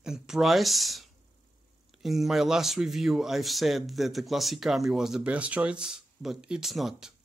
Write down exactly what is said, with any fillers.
And price, in my last review I've said that the Classic Army was the best choice, but it's not.